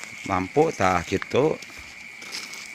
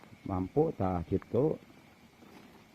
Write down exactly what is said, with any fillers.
mampu tah gitu.